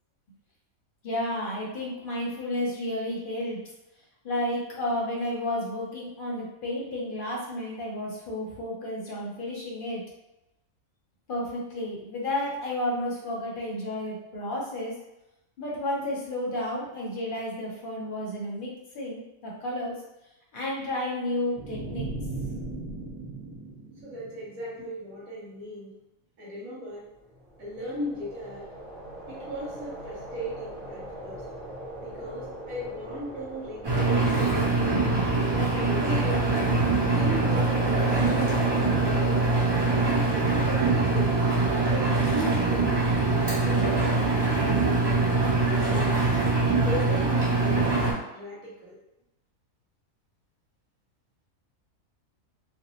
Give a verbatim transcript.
Yeah, I think mindfulness really helps. Like uh, when I was working on the painting last night, I was so focused on finishing it perfectly. With that, I almost forgot to enjoy the process. But once I slowed down, I realized the fun was in a mixing the colors and trying new techniques. So that's exactly what I mean. I remember uh, learning guitar. It was uh, frustrating at first because I want to remember the songs, but then I got better and it became easier. So it's not about perfection, but about staying open and radical.